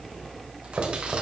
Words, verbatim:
(no speech)